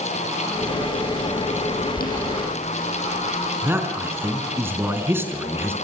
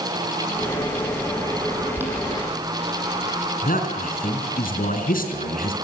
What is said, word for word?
That, I think, is why history has